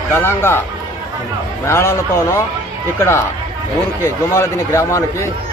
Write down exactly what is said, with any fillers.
ఘనంగా మేళాలతోనూ ఇక్కడ ఊరికి జుమాలదిని గ్రామానికి